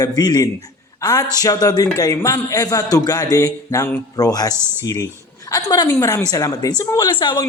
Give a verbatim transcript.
Gabilin. At shoutout din kay Ma'am Eva Tugade ng Rojas City. At maraming maraming salamat din sa mga walang sawang